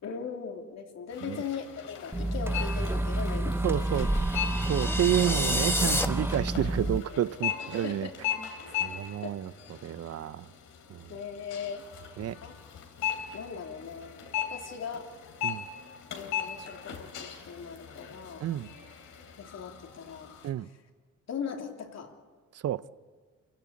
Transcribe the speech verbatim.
うんですね。で別になんか意見を聞いてるわけじゃない。そうそうそうっていうのをねちゃんと理解してるかどうかだと思ったよね。そう思うよそれは。うん、へえ。ね。なんだろうね。私が、うん、小学校として生まれたら、うん、で育ってたら、うん、どんなだったか。そう。